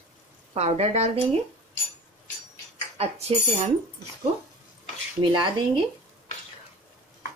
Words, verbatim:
Powder डाल देंगे। अच्छे से हम इसको मिला देंगे।